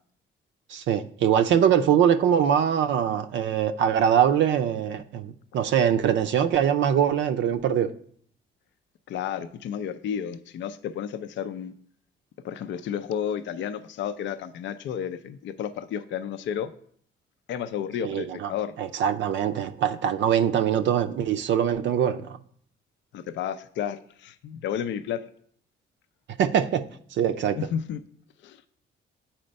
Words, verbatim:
Sí, igual siento que el fútbol es como más eh, agradable, eh, no sé, entretención, que haya más goles dentro de un partido. Claro, es mucho más divertido. Si no, si te pones a pensar un, por ejemplo, el estilo de juego italiano pasado que era Catenaccio, de defen- que todos los partidos quedan uno cero, es más aburrido para el Sí, no, espectador. exactamente. Para estar noventa minutos y solamente un gol, ¿no? No te pagas, claro. Devuélveme mi plata. Sí, exacto.